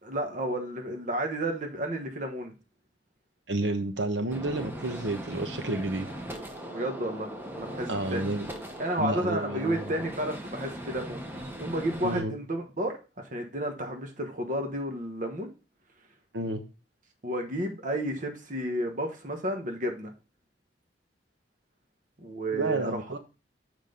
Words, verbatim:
لا، هو اللي العادي ده اللي بأني اللي فيه ليمون. اللي بتاع الليمون ده اللي مفهوش زيت، اللي هو الشكل الجديد. بجد والله انا بحس اه التاني. ده. انا لا عادة انا بجيب ده. التاني فعلا بحس فيه ليمون. ثم اجيب واحد مم. اندومي خضار عشان يدينا تحبيشة الخضار دي والليمون. مم. واجيب اي شيبسي بافس مثلا بالجبنة لا يا عم، واروح. حط